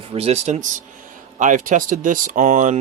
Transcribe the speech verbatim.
resistance. I've tested this on